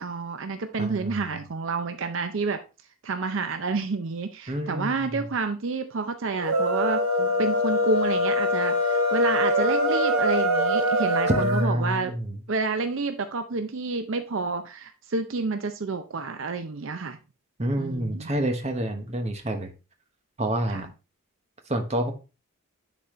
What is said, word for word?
อ๋อ อันนั้นก็เป็นพื้นฐานของเราเหมือนกันนะ ที่แบบทำอาหาร อะไรอย่างงี้ อืแต่ว่าด้วยคม ๆ ๆ ๆ วามที่พอเข้าใจอะ เพราะว่าเป็นคนกรุง อะไรอย่างเงี้ย อาจจะ เวลาอาจจะเร่งรีบ อะไรอย่างงี้ เห็นหลายใชคนเขาบอกว่า ่ เวลาเร่งรีบ แล้วก็พื้นที่ไม่พอ ซื้อกินมันจะสะดวกกว่า อะไรอย่างงี้อะค่ะ อืม อืม ใช่เลย ๆ เรื่องนี้ใช่เลย เพราะว่าค่ะ ส่วนตัว